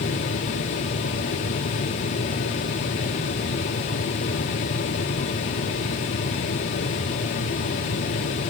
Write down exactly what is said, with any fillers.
(no speech)